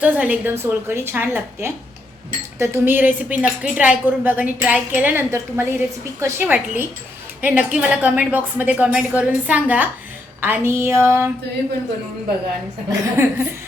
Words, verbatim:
तर झाली एकदम सोलकढी, छान लागते. तर तुम्ही ही रेसिपी नक्की ट्राय करून बघा आणि ट्राय केल्यानंतर तुम्हाला ही रेसिपी कशी वाटली हे नक्की मला कमेंट बॉक्समध्ये कमेंट करून सांगा. आणि तुम्ही पण बनवून बघा आणि सांगा.